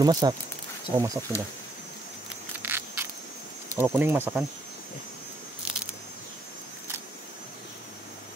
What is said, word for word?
Masak. Oh, masak sudah. Kalau kuning masakan.